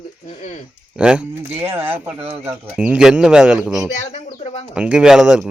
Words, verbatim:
இங்கே என்ன வேலை கலக்குது, அங்கேயும் வேலை தான் இருக்கு.